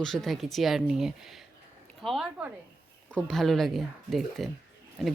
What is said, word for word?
বসে থাকি চেয়ার নিয়ে, খাওয়ার পরে খুব ভালো লাগে দেখতে।